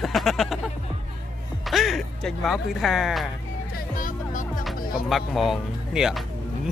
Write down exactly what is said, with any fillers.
Chanh máu cứ tha. Còn mắc mòn nè.